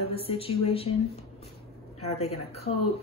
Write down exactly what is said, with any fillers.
of the situation. How are they gonna cope?